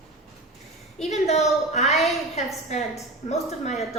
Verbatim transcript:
Even though I have spent most of my adult